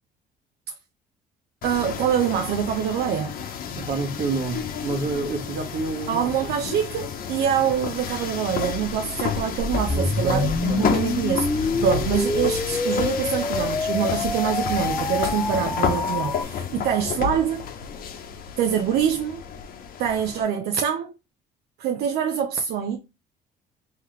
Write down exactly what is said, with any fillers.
Ah, qual é o máfia da Fábrica da Baleia? Epá, não sei o nome, mas eu, esse já fui no. Há o Monte Chique e há o da Fábrica da Baleia. Não posso associar com aquele máfia, se calhar não me conheço. Pronto, mas estes, os únicos são económicos. O Monte Chique é mais económico, até bastante barato, na minha opinião. E tens slide, tens arborismo, tens orientação, portanto tens várias opções